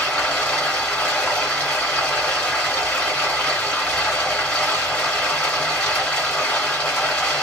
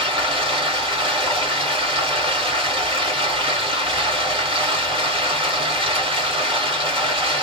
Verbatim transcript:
(no speech)